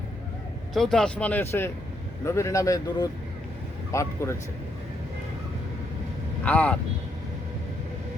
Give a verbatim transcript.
চৌথা আসমানে এসে নবীর নামে দুরূদ পাঠ করেছে। আর